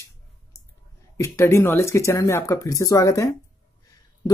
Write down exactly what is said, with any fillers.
Study knowledge के channel में आपका फिर से स्वागत है।